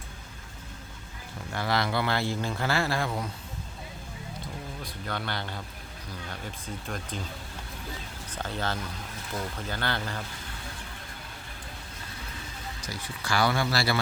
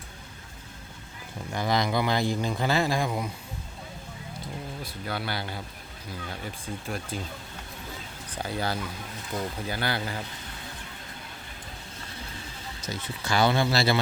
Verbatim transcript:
ด้านล่างก็มาอีกหนึ่งคณะนะครับผมโอ้สุดยอดมากนะครับนี่ครับ เอฟ ซี ตัวจริงสายยันปู่พญานาคนะครับใส่ชุดขาวนะครับน่าจะมา